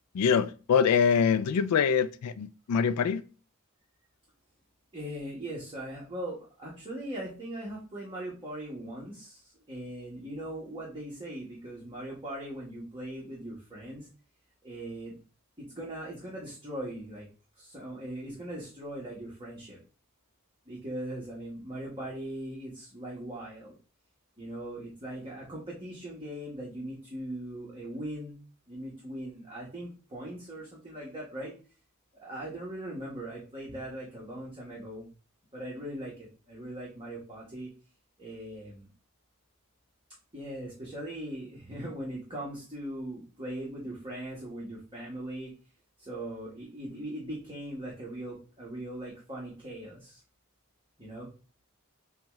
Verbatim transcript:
You know, but uh, do you play it, Mario Party? Uh, yes, I well, actually, I think I have played Mario Party once, and you know what they say, because Mario Party, when you play it with your friends, it it's gonna it's gonna destroy, like, so uh, it's gonna destroy like your friendship, because I mean Mario Party, it's like wild, you know, it's like a, a competition game that you need to uh, win. You need to win, I think, points or something like that, right? I don't really remember. I played that like a long time ago, but I really like it. I really like Mario Party. Um, yeah, especially when it comes to play it with your friends or with your family. So it, it, it became like a real a real like funny chaos, you know.